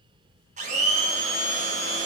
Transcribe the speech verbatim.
(no speech)